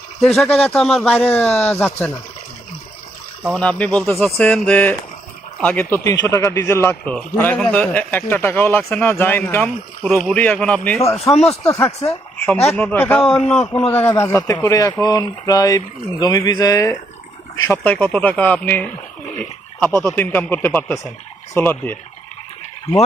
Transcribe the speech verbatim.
তিনশো টাকা তো আমার বাইরে যাচ্ছে না। মানে আপনি বলতে চাচ্ছেন যে আগে তো তিনশো টাকা ডিজেল লাগতো, আর এখন তো একটা টাকাও লাগছে না, যা ইনকাম পুরোপুরি এখন আপনি সমস্ত থাকছে সম্পূর্ণ টাকা অন্য কোনো জায়গায় বাজার। তাতে করে এখন প্রায় জমি বিজয়ে সপ্তাহে কত টাকা আপনি আপাতত ইনকাম করতে পারতেছেন সোলার দিয়ে?